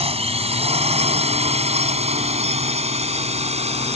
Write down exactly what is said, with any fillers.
(no speech)